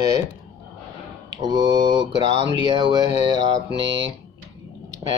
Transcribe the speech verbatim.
है वो ग्राम लिया हुआ है आपने